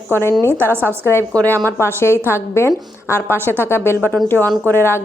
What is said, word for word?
করেননি তারা সাবস্ক্রাইব করে আমার পাশেই থাকবেন আর পাশে থাকা বেল বাটনটি অন করে রাখবেন।